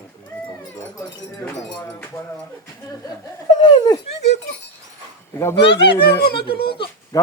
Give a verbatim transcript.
God bless you.